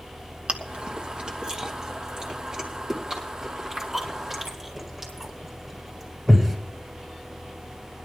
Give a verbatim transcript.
(no speech)